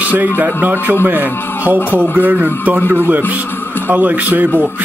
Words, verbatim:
say that Nacho Man, Hulk Hogan, and Thunder Lips. I like Sable.